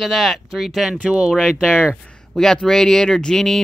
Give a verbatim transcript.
Look at that, three ten tool right there. We got the radiator genie